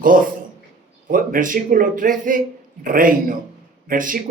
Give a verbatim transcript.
gozo. Versículo trece, reino. Versículo